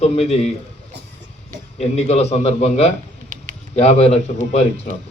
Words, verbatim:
తొమ్మిది ఎన్నికల సందర్భంగా యాభై లక్షల రూపాయలు ఇచ్చినారు.